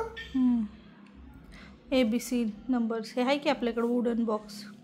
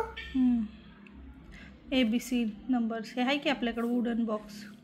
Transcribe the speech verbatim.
A B C numbers हे आहे की आपल्याकडे वुडन बॉक्स.